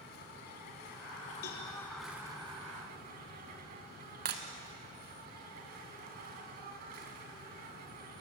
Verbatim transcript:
(no speech)